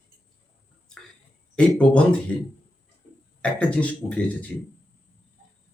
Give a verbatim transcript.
এই প্রবন্ধে একটা জিনিস উঠে এসেছে